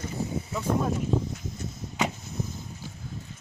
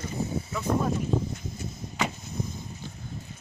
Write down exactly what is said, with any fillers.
Там снимай там.